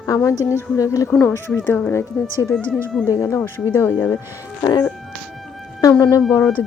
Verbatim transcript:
আমার জিনিস ভুলে গেলে কোনো অসুবিধা হবে না, কিন্তু ছেলের জিনিস ভুলে গেলে অসুবিধা হয়ে যাবে। কারণ আমরা না বড়দের